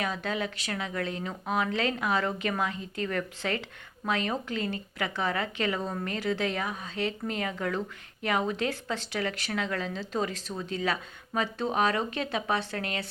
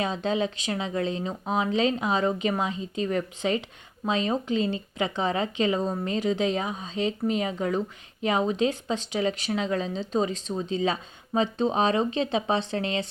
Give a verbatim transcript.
ಯಾದ ಲಕ್ಷಣಗಳೇನು? ಆನ್ಲೈನ್ ಆರೋಗ್ಯ ಮಾಹಿತಿ ವೆಬ್ಸೈಟ್ ಮಯೋ ಕ್ಲಿನಿಕ್ ಪ್ರಕಾರ ಕೆಲವೊಮ್ಮೆ ಹೃದಯ ಅರ್ಹ್ಯಮಿಯಾಗಳು ಯಾವುದೇ ಸ್ಪಷ್ಟ ಲಕ್ಷಣಗಳನ್ನು ತೋರಿಸುವುದಿಲ್ಲ ಮತ್ತು ಆರೋಗ್ಯ ತಪಾಸಣೆಯ